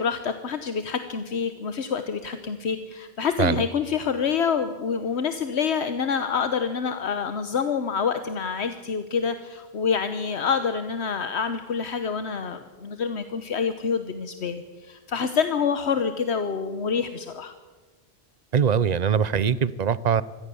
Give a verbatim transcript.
براحتك، ما حدش بيتحكم فيك، ما فيش وقت بيتحكم فيك، باحس إن فعلًا. هيكون في حرية و ومناسب ليّا إن أنا أقدر إن أنا أ أنظّمه مع وقتي مع عيلتي وكده، ويعني أقدر إن أنا أعمل كل حاجة وأنا من غير ما يكون في أي قيود بالنسبة لي، فحاسّاه إن هو حُر كده ومريح بصراحة. حلو أوي، يعني أنا باحييكِ بصراحة